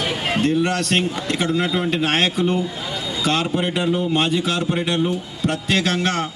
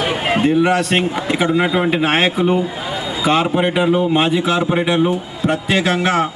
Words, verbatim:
దిల్రాజ్ సింగ్, ఇక్కడ ఉన్నటువంటి నాయకులు, కార్పొరేటర్లు, మాజీ కార్పొరేటర్లు ప్రత్యేకంగా